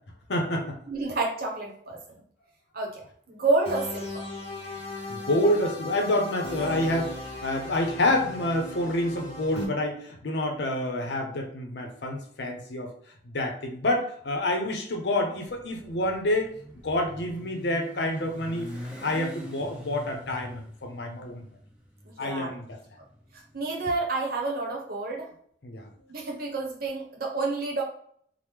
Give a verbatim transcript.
That chocolate person. Okay. Gold or silver? Gold or silver? I thought much. uh, I have uh, I have uh, four rings of gold, but I do not uh, have that my fun fancy of that thing. But uh, I wish to God, if if one day God give me that kind of money, if I have to bought, bought a diamond for my own money. I Yeah. am that. Neither I have a lot of gold Yeah. because being the only